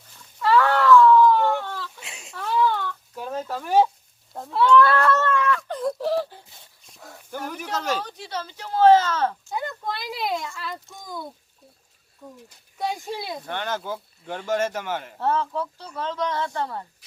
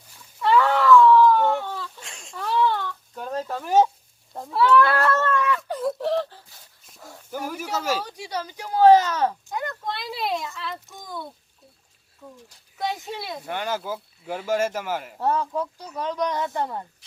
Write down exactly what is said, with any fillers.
કરવે તમે તમે તો મુજી કરવે મુજી તમે ચમ આયા અરે કોઈ ને આ કુ કુ કશું ને ના ના કોક ગડબડ હે તમારે હા કોક તો ગડબડ હે તમારે